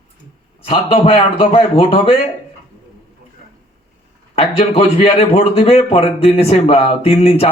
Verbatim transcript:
সাত দফায় আট দফায় ভোট হবে, একজন কোচবিহারে ভোট দিবে, পরের দিন এসে তিন দিন চার